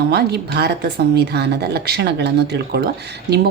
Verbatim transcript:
ವಾಗಿ ಭಾರತ ಸಂವಿಧಾನದ ಲಕ್ಷಣಗಳನ್ನು ತಿಳ್ಕೊಳ್ಳುವ ನಿಮ್ಮ